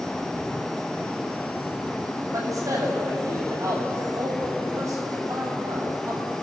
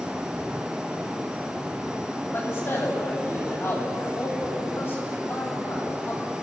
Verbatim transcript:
But instead of letting it out,